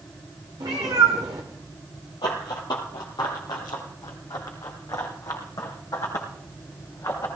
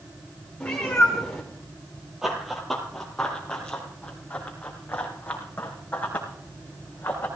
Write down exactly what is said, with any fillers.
(no speech)